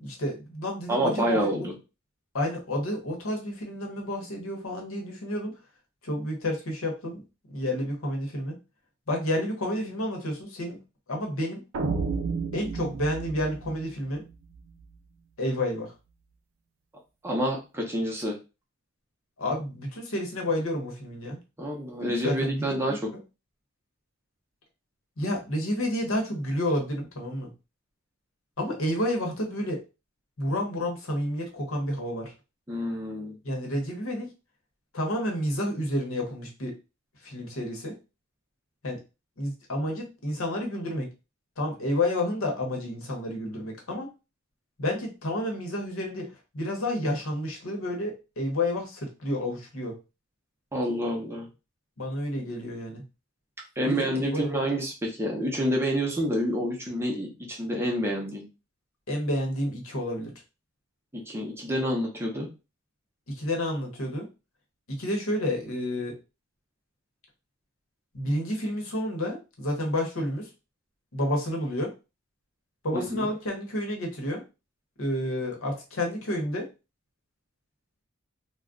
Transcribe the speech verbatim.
İşte lan dedim Ama acaba bayağı o, oldu. aynı adı o tarz bir filmden mi bahsediyor falan diye düşünüyordum. Çok büyük ters köşe yaptım. Yerli bir komedi filmi. Bak yerli bir komedi filmi anlatıyorsun. Senin ama benim en çok beğendiğim yerli komedi filmi Eyvah Eyvah. Ama kaçıncısı? Abi bütün serisine bayılıyorum o filmin ya. Allah. Recep Zaten İvedik'ten daha çok. Ya Recep İvedik'e daha çok gülüyor olabilirim, tamam mı? Ama Eyvah Eyvah'ta böyle buram buram samimiyet kokan bir hava var. Hmm. Yani Recep İvedik tamamen mizah üzerine yapılmış bir film serisi. Yani amacı insanları güldürmek. Tamam, Eyvah Eyvah'ın da amacı insanları güldürmek ama bence tamamen mizah üzerinde değil. Biraz daha yaşanmışlığı böyle Eyvah Eyvah sırtlıyor, avuçluyor. Allah Allah. Bana öyle geliyor yani. En beğendiğin film hangisi peki yani? Üçünü de beğeniyorsun da o üçün ne içinde en beğendiğin? En beğendiğim iki olabilir. İki. İkide ne anlatıyordu? İkide ne anlatıyordu? İkide şöyle. E, birinci filmin sonunda zaten başrolümüz babasını buluyor. Babasını Hı-hı. alıp kendi köyüne getiriyor. E, artık kendi köyünde